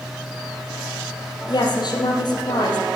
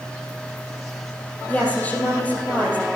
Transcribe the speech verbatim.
Yes, it should not be surprised.